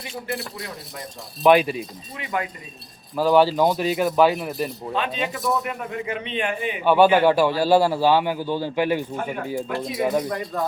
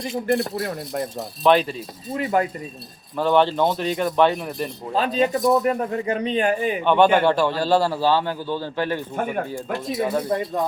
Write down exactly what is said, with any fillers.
ਦਿਨ ਪੂਰੇ ਹੋਣੇ ਬਾਈ ਅਫਜ਼ਾਲ ਬਾਈ ਤਰੀਕ ਨੂੰ ਪੂਰੀ ਬਾਈ ਤਰੀਕ ਨੂੰ ਮਤਲਬ ਅੱਜ ਨੌ ਤਰੀਕ ਹੈ ਬਾਈ ਨੂੰ ਦਿਨ ਪੂਰੇ ਹਾਂਜੀ ਇੱਕ ਦੋ ਦਿਨ ਦਾ ਫਿਰ ਗਰਮੀ ਹੈ ਇਹ ਆਵਾਦਾ ਘਾਟਾ ਹੋ ਜਾ ਅੱਲਾ ਦਾ ਨਿਜ਼ਾਮ ਹੈ ਕੋਈ ਦੋ ਦਿਨ ਪਹਿਲੇ ਵੀ ਸੂਰ ਸਕਦੀ ਹੈ ਦੋ ਦਿਨ ਜ਼ਿਆਦਾ ਵੀ